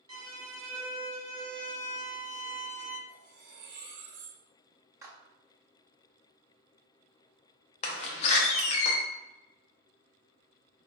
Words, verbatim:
(no speech)